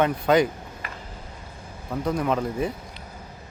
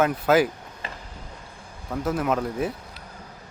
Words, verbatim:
Point five పంతొమ్మిది model ఇది.